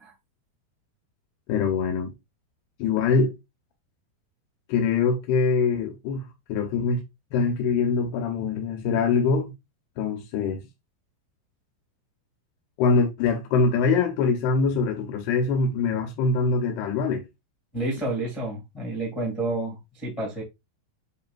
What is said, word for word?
Pero bueno, igual creo que, uf, creo que me están escribiendo para moverme a hacer algo. Entonces, cuando te, cuando te vayas actualizando sobre tu proceso, me vas contando qué tal, ¿vale? Listo, listo. Ahí le cuento si pasé.